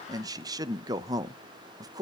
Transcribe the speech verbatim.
and she shouldn't go home.